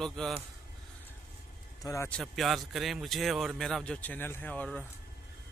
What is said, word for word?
लोग थोड़ा अच्छा प्यार करें मुझे और मेरा जो चैनल है, और